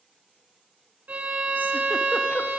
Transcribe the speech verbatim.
(no speech)